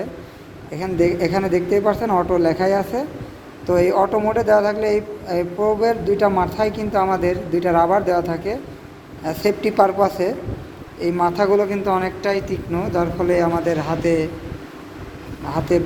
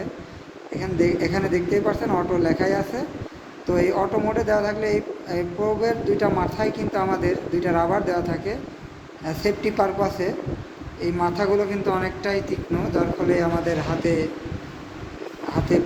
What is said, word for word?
এখানে এখানে দেখতেই পাচ্ছেন অটো লেখাই আছে। তো এই অটো মোডে দেওয়া থাকলে এই প্রোবের দুইটা মাথায় কিন্তু আমাদের দুইটা রাবার দেওয়া থাকে সেফটি পারপাসে। এই মাথাগুলো কিন্তু অনেকটাই তীক্ষ্ণ, যার ফলে আমাদের হাতে হাতে